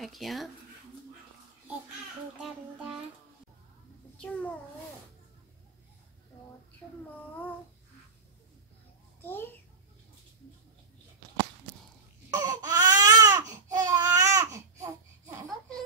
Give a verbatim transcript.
Aqui, ó.ชั่วโมงชั่วโมง